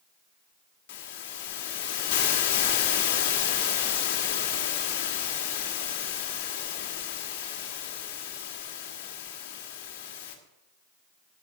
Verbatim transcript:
(no speech)